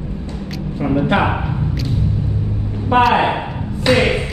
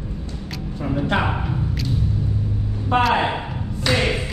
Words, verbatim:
From the top. Five, six.